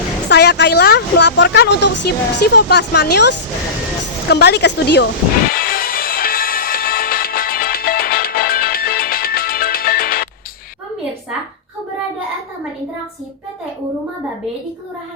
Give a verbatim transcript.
Saya Kayla melaporkan untuk Sivoplasma News, kembali ke studio. Pemirsa, keberadaan Taman Interaksi P T U Rumah Babe di Kelurahan